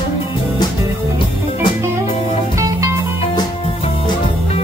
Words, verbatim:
(no speech)